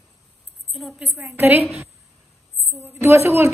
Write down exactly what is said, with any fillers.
चलो वापस को एंड करें। सो दुआ से बोलते